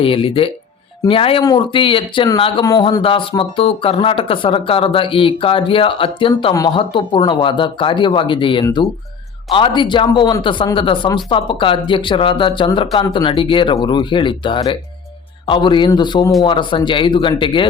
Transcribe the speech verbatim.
ಯಲ್ಲಿದೆ. ನ್ಯಾಯಮೂರ್ತಿ H N Nagamohan Das ಮತ್ತು ಕರ್ನಾಟಕ ಸರ್ಕಾರದ ಈ ಕಾರ್ಯ ಅತ್ಯಂತ ಮಹತ್ವಪೂರ್ಣವಾದ ಕಾರ್ಯವಾಗಿದೆ ಎಂದು ಆದಿಜಾಂಬವಂತ ಸಂಘದ ಸಂಸ್ಥಾಪಕ ಅಧ್ಯಕ್ಷರಾದ ಚಂದ್ರಕಾಂತ್ ನಡಿಗೇರ್ ಅವರು ಹೇಳಿದ್ದಾರೆ. ಅವರು ಇಂದು ಸೋಮವಾರ ಸಂಜೆ ಐದು ಗಂಟೆಗೆ